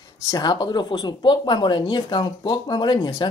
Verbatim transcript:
Se a rapadura fosse um pouco mais moreninha, ficava um pouco mais moreninha, certo?